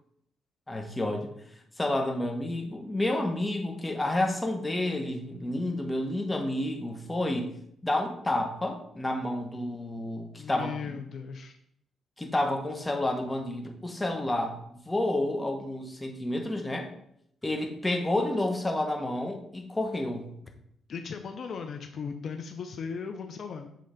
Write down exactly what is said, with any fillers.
Ai, que ódio. Salada, meu amigo. Meu amigo, que a reação dele, lindo, meu lindo amigo, foi dar um tapa na mão do que tava, Meu Deus. que tava com o celular do bandido. O celular voou alguns centímetros, né? Ele pegou de novo o celular na mão e correu. E te abandonou, né? Tipo, dane-se você, eu vou me salvar.